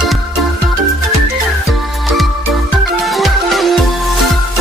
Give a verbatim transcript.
(no speech)